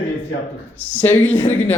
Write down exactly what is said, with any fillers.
Hediyesi yaptık. Sevgililer günü.